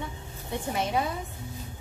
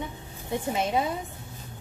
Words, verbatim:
The tomatoes.